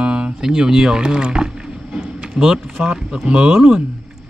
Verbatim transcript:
à, thấy nhiều nhiều thôi, vớt phát được mớ luôn.